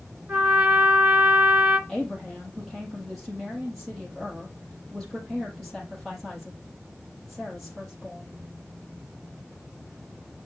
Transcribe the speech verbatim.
Abraham, who came from the Sumerian city of Ur, was prepared to sacrifice Isaac, Sarah's firstborn.